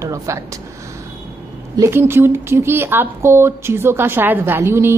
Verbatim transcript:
Matter of fact. लेकिन क्यों क्योंकि आपको चीजों का शायद वैल्यू नहीं